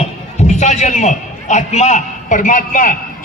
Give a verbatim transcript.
पुढचा जन्म आत्मा परमात्मा